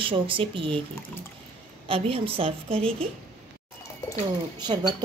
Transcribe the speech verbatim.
शौक़ से पिएगी भी। अभी हम सर्व करेंगे। तो शरबत